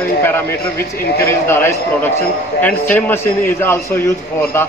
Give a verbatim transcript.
parameter which increase the rice production, and same machine is also used for the